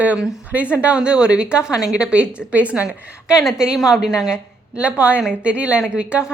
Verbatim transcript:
ரீசெண்டாக வந்து ஒரு விக்கா ஃபேன் என்கிட்ட பே பேசினாங்க. அக்கா என்ன தெரியுமா அப்படின்னாங்க. இல்லைப்பா எனக்கு தெரியல, எனக்கு விக்கா